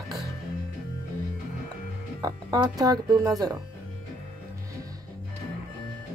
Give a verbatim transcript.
Atak był na zero.